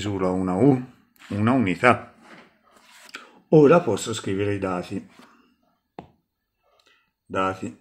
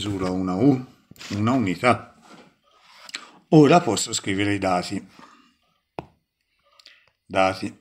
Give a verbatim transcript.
misura una U, una unità. Ora posso scrivere i dati. Dati